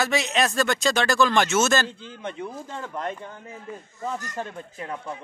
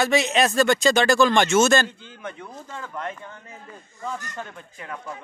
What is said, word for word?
भाई ऐसे बच्चे तुहाडे कोल मौजूद हैं? जी मौजूद हैं भाईजान, काफी सारे बच्चे